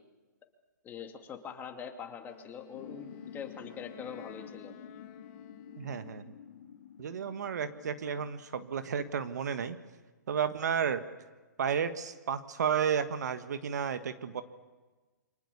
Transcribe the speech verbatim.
এ সবসময় পাহারা দেয়, পাহারাদার ছিল। ওর ওই দুইটা ফানি ক্যারেক্টারও ভালোই ছিল। হ্যাঁ, হ্যাঁ, হ্যাঁ। যদিও আমার এক্সাক্টলি এখন সবগুলা ক্যারেক্টার মনে নাই। তবে আপনার পাইরেটস পাঁচ ছয় এখন আসবে কিনা এটা একটু